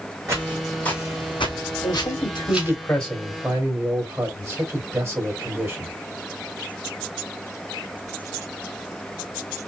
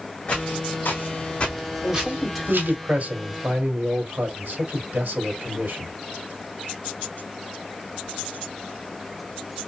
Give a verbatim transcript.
It was simply too depressing finding the old hut in such a desolate condition.